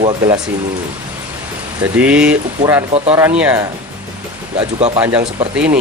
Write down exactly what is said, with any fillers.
dua gelas ini. Jadi ukuran kotorannya nggak juga panjang seperti ini.